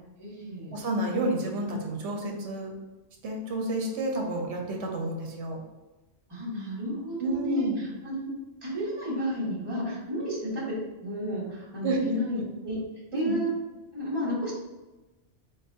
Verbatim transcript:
押さないように自分たちも調節して調整して、多分やっていたと思うんですよ。あ、なるほうどね。ーん。あの、食べれない場合には、無理して食べても、あの、いけないしっていう、うん、まあ、残し